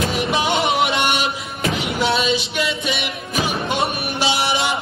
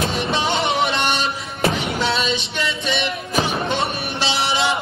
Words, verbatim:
بارم ای مشک